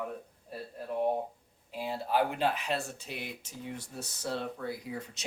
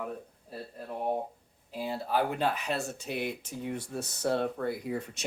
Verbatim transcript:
it at all. And I would not hesitate to use this setup right here for